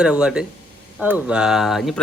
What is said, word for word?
Buat deh. Oh, bah, ini